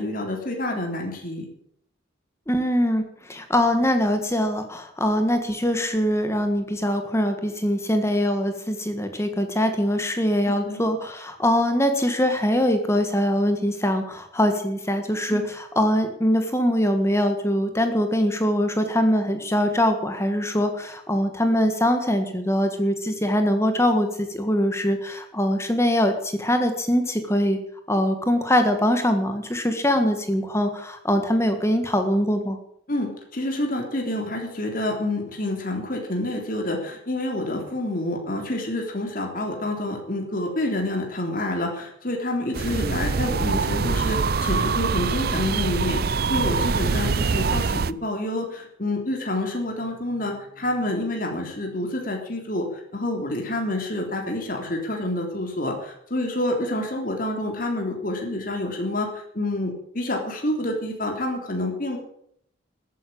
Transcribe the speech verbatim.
遇到的最大的难题。嗯，哦，那了解了。哦，那的确是让你比较困扰，毕竟你现在也有了自己的这个家庭和事业要做。哦，那其实还有一个小小的问题想好奇一下，就是，呃，你的父母有没有就单独跟你说过，说他们很需要照顾，还是说，呃，他们相反觉得就是自己还能够照顾自己，或者是，呃，身边也有其他的亲戚可以，呃，更快地帮上忙，就是这样的情况，呃，他们有跟你讨论过吗？嗯，其实说到这点我还是觉得，嗯，挺惭愧、挺内疚的。因为我的父母，呃，确实是从小把我当做，嗯，隔辈人那样的疼爱了，所以他们一直以来在我面前都是显示出很坚强的那一面，对我基本上就是报喜不报忧。嗯，日常生活当中呢，他们因为两个是独自在居住，然后我离他们是有大概一小时车程的住所，所以说日常生活当中，他们如果身体上有什么，嗯，比较不舒服的地方，他们可能并